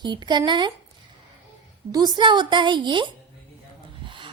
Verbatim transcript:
Heat करना है। दूसरा होता है ये